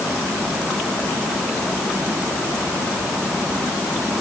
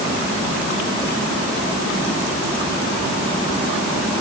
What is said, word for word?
(no speech)